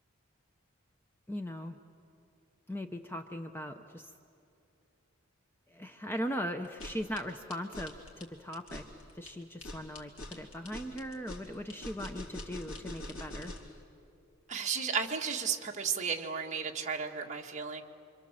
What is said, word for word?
You know, maybe talking about just I don't know, if she's not responsive to the topic, does she just wanna, like, put it behind her, or what what does she want you to do to make it better? She's I think she's just purposely ignoring me to try to hurt my feeling.